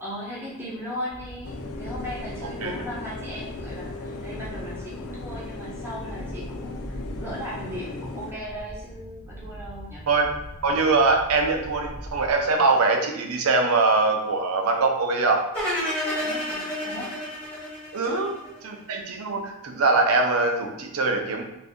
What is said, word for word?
Ờ, thế đi tìm luôn đi. Thế hôm nay là chơi bốn năm ba chị em gọi là đây ban đầu là chị cũng thua nhưng mà sau là chị cũng gỡ lại được điểm cũng ok đây chứ có thua đâu nhỉ. Thôi, coi như là em nhận thua đi, xong rồi em sẽ bao vé chị đi xem uh, của Van Gogh, ok chưa? Ừ, chứ anh chín luôn. Thực ra là em rủ chị chơi để kiếm